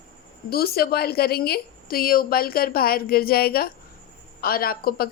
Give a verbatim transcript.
दूध से बॉईल करेंगे तो ये उबल कर बाहर गिर जाएगा और आपको पक